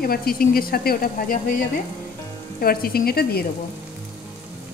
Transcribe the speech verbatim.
এবার চিচিঙ্গের সাথে ওটা ভাজা হয়ে যাবে। এবার চিচিঙ্গেটা দিয়ে দেবো।